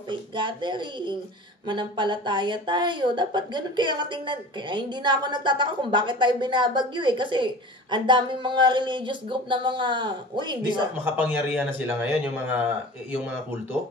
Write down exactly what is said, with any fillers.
gathering, manampalataya tayo. Dapat ganun. Kaya nga tingnan, kaya hindi na ako nagtataka kung bakit tayo binabagyo eh. Kasi ang daming mga religious group na mga, uy, hindi sa makapangyarihan na sila ngayon, yung mga, yung mga kulto.